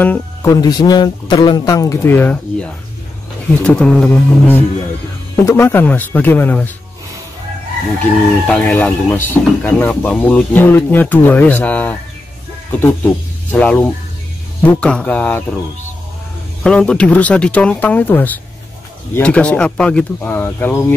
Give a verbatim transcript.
kan kondisinya terlentang gitu ya. Iya. Itu teman-teman. Hmm. Untuk makan Mas, bagaimana Mas? Mungkin kangelan tuh Mas, karena apa? Mulutnya mulutnya dua ya. Bisa ketutup, selalu buka, buka terus. Kalau untuk berusaha dicontang itu Mas, ya, dikasih kalau, apa gitu? Uh, kalau